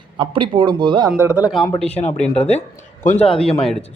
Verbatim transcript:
அப்படி போடும்போது அந்த இடத்துல காம்படிஷன் அப்படின்றது கொஞ்சம் அதிகமாகிடுச்சு.